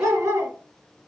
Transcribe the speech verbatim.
(no speech)